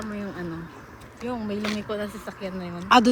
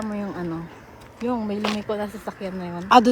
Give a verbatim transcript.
mo yung ano, yung may lumiko na sasakyan na yun. Ah,